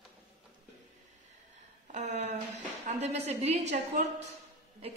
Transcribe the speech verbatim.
Анда эмесе биринчи аккорд